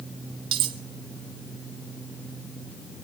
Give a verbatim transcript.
(no speech)